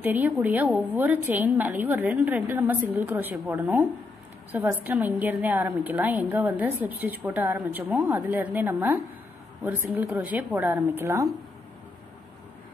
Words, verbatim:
தெரியக்கூடிய ஒவ்வொரு செயின் மேலேயும் ஒரு ரெண்டு ரெண்டு நம்ம சிங்கிள் crochet போடணும். ஸோ ஃபர்ஸ்ட் நம்ம இங்கேருந்தே ஆரம்பிக்கலாம். எங்கே வந்து ஸ்லிப் ஸ்டிச் போட்டு ஆரம்பித்தோமோ அதுலேருந்தே நம்ம ஒரு சிங்கிள் crochet போட ஆரம்பிக்கலாம்.